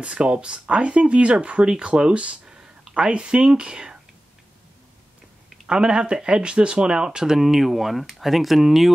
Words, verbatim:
sculpts. I think these are pretty close. I think I'm gonna have to edge this one out to the new one. I think the new